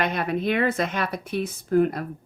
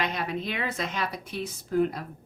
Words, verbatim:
I have in here is a half a teaspoon of